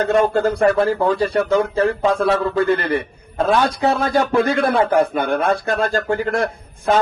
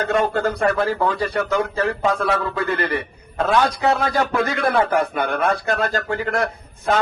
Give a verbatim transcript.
राव कदम साहेबांनी भाऊंच्या शब्दावर त्यावेळी पाच लाख रुपये दिलेले. राजकारणाच्या पलीकडे नातं असणार, राजकारणाच्या पलीकडे